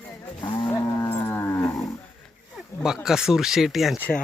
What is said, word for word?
बकासूर शेट यांच्या